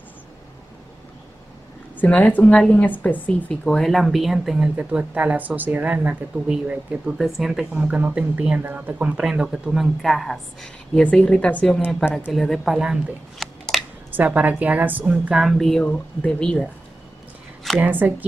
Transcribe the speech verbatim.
Si no es un alguien específico, es el ambiente en el que tú estás, la sociedad en la que tú vives, que tú te sientes como que no te entiendes, no te comprendo, que tú no encajas. Y esa irritación es para que le dé para adelante. O sea, para que hagas un cambio de vida. Fíjense aquí.